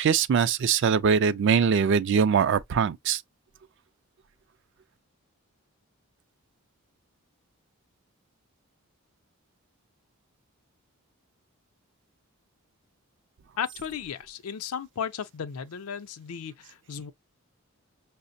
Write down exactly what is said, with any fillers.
Christmas is celebrated mainly with humor or pranks. Actually, yes. In some parts of the Netherlands, the